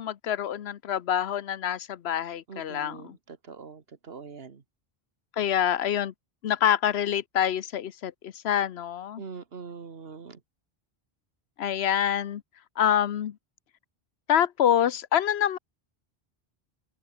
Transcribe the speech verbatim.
Magkaroon ng trabaho na nasa bahay ka lang. Mm, totoo, totoo 'yan. Kaya ayun, nakaka-relate tayo sa isa't isa 'no? Mm. Ayan, um, tapos ano naman